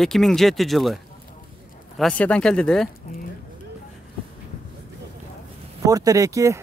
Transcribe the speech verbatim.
эки миң жети жылы Россиядан келди де. Porter эки